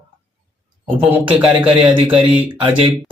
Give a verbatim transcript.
उपमुख्य कार्यकारी अधिकारी अजय